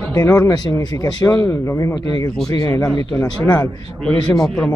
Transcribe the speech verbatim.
de enorme significación, lo mismo tiene que ocurrir en el ámbito nacional. Por eso hemos promovido